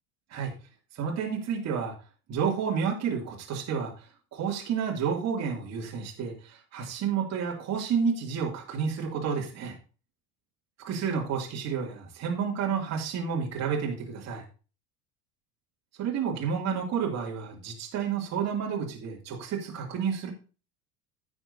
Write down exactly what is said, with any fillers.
はい。その点については、情報を見分けるコツとしては、公式な情報源を優先して、発信元や更新日時を確認することですね。複数の公式資料や専門家の発信も見比べてみてください。それでも疑問が残る場合は、自治体の相談窓口で直接確認する